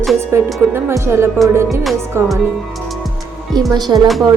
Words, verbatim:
చేసి పెట్టుకున్న మసాలా పౌడర్ని వేసుకోవాలి. ఈ మసాలా పౌడర్